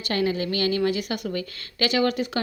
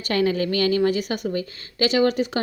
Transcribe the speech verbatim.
channel आहे मी आणि माझी सासूबाई, त्याच्यावरतीच